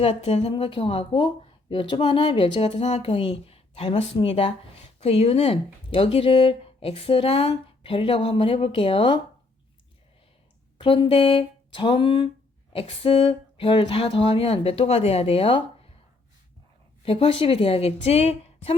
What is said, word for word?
같은 삼각형하고 요 조그마한 멸치 같은 삼각형이 닮았습니다. 그 이유는 여기를 x랑 별이라고 한번 해볼게요. 그런데 점 x 별 다 더하면 몇 도가 돼야 돼요? 백팔십이 돼야겠지?